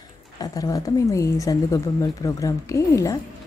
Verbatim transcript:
ఆ తర్వాత మేము ఈ సందు గొబ్బెమ్మల ప్రోగ్రామ్కి ఇలా